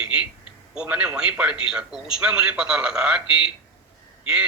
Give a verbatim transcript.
वो मैंने वहीं पढ़ी थी सर। उसमें मुझे पता लगा कि ये